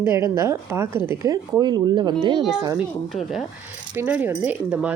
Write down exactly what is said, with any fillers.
இந்த இடம் தான் பார்க்குறதுக்கு கோயில் உள்ளே வந்து நம்ம சாமி கும்பிட்டோட பின்னாடி வந்து இந்த மாதிரி